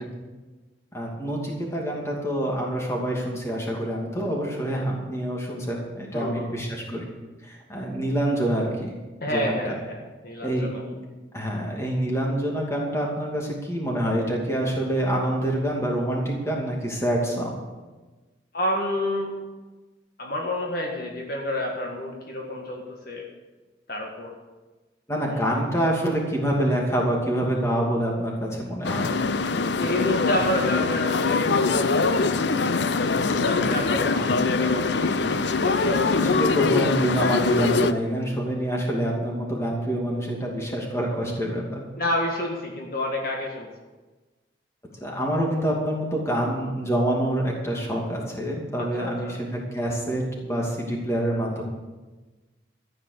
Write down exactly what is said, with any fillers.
আ 'নচিকেতা' গানটা তো আমরা সবাই শুনছি আশা করি। আমি তো অবশ্যই আপনিও শুনছেন এটা আমি হুম। বিশ্বাস করি। আ 'নীলাঞ্জনা' আরকি যে হ্যাঁ, গানটা। হ্যাঁ, হ্যাঁ, এই 'নীলাঞ্জনা'। হ্যাঁ, এই 'নীলাঞ্জনা' গানটা আপনার কাছে কি মনে হয়? এটা কি আসলে আনন্দের গান বা রোমান্টিক গান নাকি স্যাড সং? আম আমার মনে হয় যে ডিপেন্ড করে আপনার মুড কিরকম চলতেছে তার উপর। না, না হুম। গানটা আসলে কিভাবে লেখা বা কিভাবে গাওয়া বলে আপনার কাছে মনে হয়? এই মুহূর্তে আমার গানের আসলে মনে হয় যে গানের ভালো লিরিক্স প্রথম এ দিন আমাকে যন্ত্রণা এই গান শোনেনি আসলে আপনার মতো গানপ্রিয় মানুষ এটা বিশ্বাস করা কষ্টের ব্যাপার। না আমি শুনছি কিন্তু অনেক আগে শুনছি। আচ্ছা, আমারও কিন্তু আপনার মতো গান জমানোর একটা শখ আছে। তবে আচ্ছা, আমি আচ্ছা। সেটা ক্যাসেট বা সিডি প্লেয়ার এর মাধ্যমে